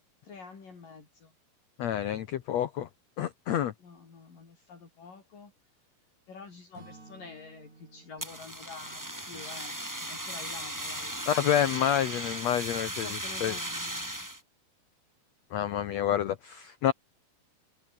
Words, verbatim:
Tre anni e mezzo. Eh, neanche poco. No, no, non è stato poco, però ci sono persone che ci lavorano da più, eh, ancora là, Vabbè, immagino, immagino che ci stai. Mamma mia, guarda. No,